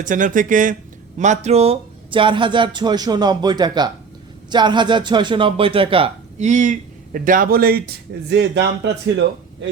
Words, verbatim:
Channel থেকে মাত্র চার হাজার ছয়শো নব্বই টাকা, চার হাজার ছয়শো নব্বই টাকা। ই ডাবল এইট যে দামটা ছিল